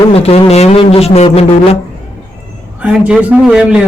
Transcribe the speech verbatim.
మెకేన్ ఏమేం చేసిన ఓపెన్ టూర్లో ఆయన చేసింది ఏం లేదు.